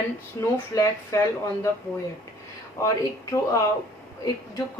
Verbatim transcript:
and snowflake fell on the poet। और एक एक जो